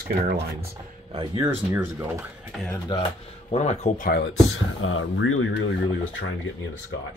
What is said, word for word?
Airlines uh, years and years ago, and uh, one of my co-pilots uh, really, really, really was trying to get me into Scotch.